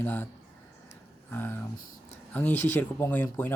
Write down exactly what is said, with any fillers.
At um, ang i-share ko po ngayon po ay